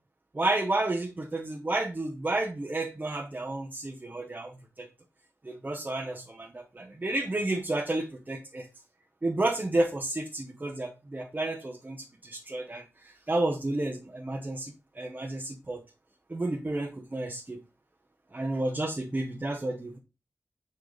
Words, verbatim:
Why why is it protected? Why do why do Earth not have their own savior or their own protector? They brought someone else from another planet. They didn't bring him to actually protect Earth. They brought him there for safety because their their planet was going to be destroyed, and that was the only es- emergency emergency port. Even the parent could not escape, and it was just a baby. That's why they